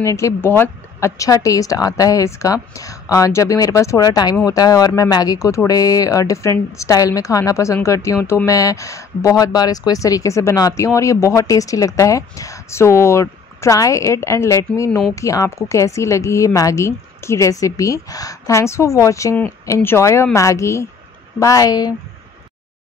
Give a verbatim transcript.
Definitely बहुत अच्छा test आता है इसका। जब भी मेरे पास थोड़ा टाइम होता है और मैं मैगी को थोड़े डिफरेंट स्टाइल में खाना पसंद करती हूँ तो मैं बहुत बार इसको इस तरीके से बनाती हूँ और ये बहुत टेस्टी लगता है। So try it and let me know कि आपको कैसी लगी ये मैगी की recipe. Thanks for watching, enjoy your Maggi, bye.